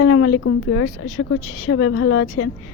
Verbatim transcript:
আসসালামু আলাইকুম ভিউয়ার্স, আশা করছি সবাই ভালো আছেন।